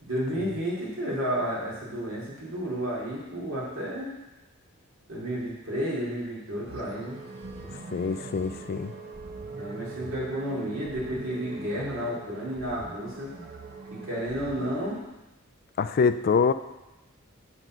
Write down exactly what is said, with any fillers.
dois mil e vinte teve a, essa doença que durou aí por até dois mil e vinte e três, dois mil e vinte e dois, por aí. Sim, sim, sim. É, mexeu com a economia, depois teve guerra na Ucrânia e na Rússia, que querendo ou não... afetou